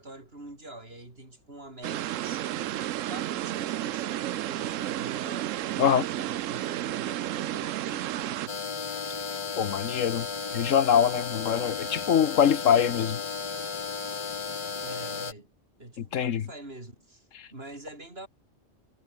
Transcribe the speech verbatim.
pro Mundial. E aí tem tipo uma média. Aham. Uhum. Pô, maneiro. Regional, né? Agora é tipo o Qualifier mesmo. É, é tipo Entendi. Qualifier mesmo. Mas é bem da